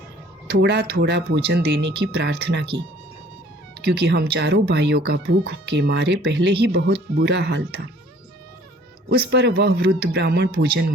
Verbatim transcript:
थोड़ा थोड़ा भोजन देने की प्रार्थना की, क्योंकि हम चारों भाइयों का भूख के मारे पहले ही बहुत बुरा हाल था। उस पर वह वृद्ध ब्राह्मण भोजन